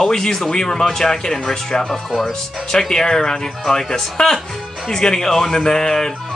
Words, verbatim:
Always use the Wii remote jacket and wrist strap, of course. Check the area around you. I like this. He's getting owned in the head.